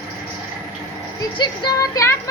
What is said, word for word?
ती चिक जेव्हा ती आत